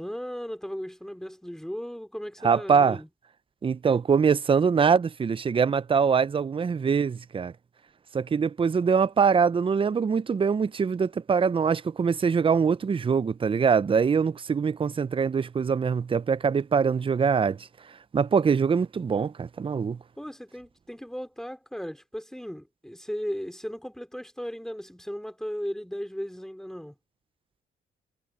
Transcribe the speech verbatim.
Mano, eu tava gostando a beça do jogo. Como é que você tá, Rapá, velho? então, começando nada, filho. Eu cheguei a matar o Hades algumas vezes, cara. Só que depois eu dei uma parada. Eu não lembro muito bem o motivo de eu ter parado, não. Acho que eu comecei a jogar um outro jogo, tá ligado? Aí eu não consigo me concentrar em duas coisas ao mesmo tempo e acabei parando de jogar Hades. Mas, pô, aquele jogo é muito bom, cara. Tá maluco. Pô, você tem, tem que voltar, cara. Tipo assim, você, você não completou a história ainda, não- você não matou ele dez vezes ainda não.